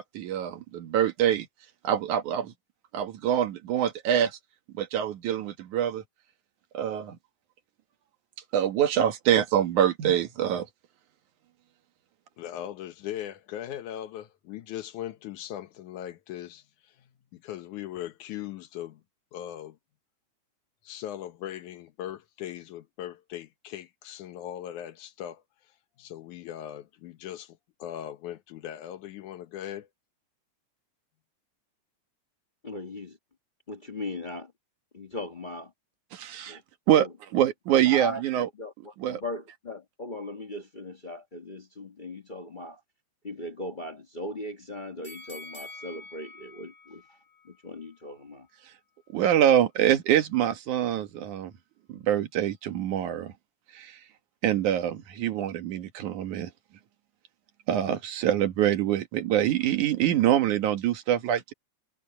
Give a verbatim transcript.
the uh, the birthday. I was I, I was I was going going to ask, but y'all was dealing with the brother. Uh, uh, what's y'all stance on birthdays? Uh, the elder's there. Go ahead, elder. We just went through something like this because we were accused of uh, celebrating birthdays with birthday cakes and all of that stuff. So we uh we just uh went through that. Elder, you want to go ahead? What you what you mean? Uh, you talking about? Well, well, well, yeah, you know. Well, hold on, let me just finish out because there's two things. You talking about people that go by the zodiac signs, or you talking about celebrate it? Which, which one you talking about? Well, uh, it's, it's my son's um, birthday tomorrow, and uh, he wanted me to come and uh, celebrate with me. But he, he he normally don't do stuff like that.